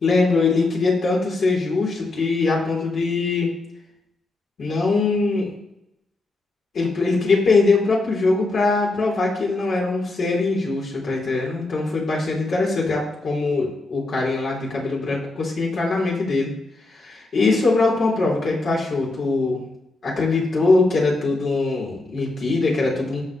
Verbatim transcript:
Lembro, ele queria tanto ser justo que a ponto de não. Ele, ele queria perder o próprio jogo para provar que ele não era um ser injusto, tá entendendo? Então foi bastante interessante a- como o carinha lá de cabelo branco conseguiu entrar na mente dele. E sobre a última prova, o que é que tu achou? Tu acreditou que era tudo mentira, que era tudo um